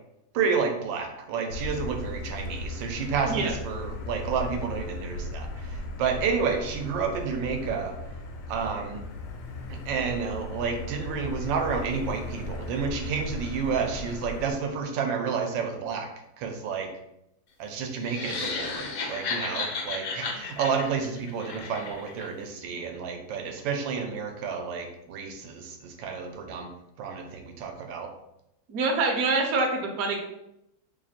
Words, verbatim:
pretty like black. Like she doesn't look very Chinese, so she passes yeah. for like a lot of people don't even notice that. But anyway, she grew up in Jamaica, um, and uh, like didn't really was not around any white people. Then when she came to the U S, she was like, "That's the first time I realized I was black," because like it's just Jamaican. Like you know, like a lot of places people identify more with their ethnicity, and like, but especially in America, like race is, is kind of the predominant prominent thing we talk about. You know, you know, I just feel like it's a funny